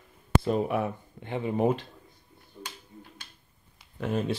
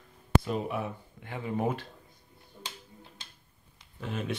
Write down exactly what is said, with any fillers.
So uh, I have a remote, and it's